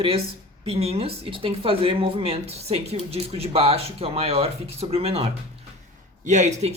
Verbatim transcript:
três pininhos e tu tem que fazer movimento sem que o disco de baixo, que é o maior, fique sobre o menor. E aí tu tem que